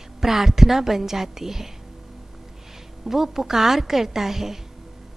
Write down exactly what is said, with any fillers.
प्रार्थना बन जाती है। वो पुकार करता है,